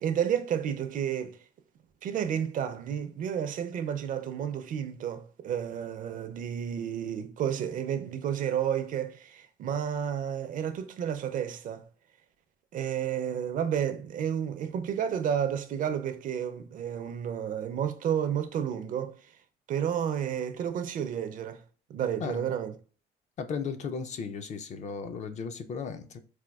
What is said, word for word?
E da lì ha capito che fino ai venti anni lui aveva sempre immaginato un mondo finto, eh, di cose, even- di cose eroiche, ma era tutto nella sua testa. Eh, vabbè, è, un- è complicato da, da spiegarlo perché è, un- è molto, è molto lungo, però eh, te lo consiglio di leggere, da leggere, Ah, veramente. eh, prendo il tuo consiglio, sì, sì, lo, lo leggerò sicuramente.